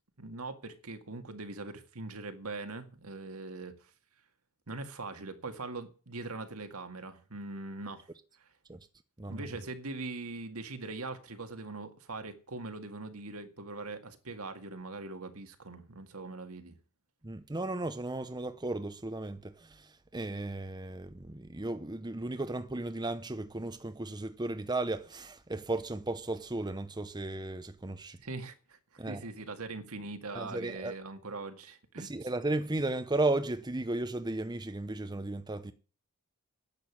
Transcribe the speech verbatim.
No, perché comunque devi saper fingere bene. eh, non è facile. Poi farlo dietro una telecamera. Mm, no. Certo, certo. No, no, Invece, no. se devi decidere gli altri cosa devono fare e come lo devono dire, puoi provare a spiegarglielo e magari lo capiscono. Non so come la vedi. Mm, No, no, no, sono, sono d'accordo assolutamente. E io l'unico trampolino di lancio che conosco in questo settore in Italia è Forse un posto al sole, non so se, se conosci. Sì, sì, Eh, sì, sì, la serie è una infinita serie- che eh, ancora oggi. sì, è la serie infinita che ancora oggi, e ti dico, io ho degli amici che invece sono diventati